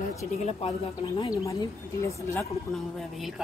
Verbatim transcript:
செடிகளை பாதுகாக்கணும்னா இந்த மாதிரி ஃபெர்டிலைசர்லாம் கொடுக்கணும் வெயில் காலம்